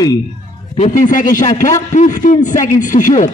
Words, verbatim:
fifteen seconds shot clock, fifteen seconds to shoot.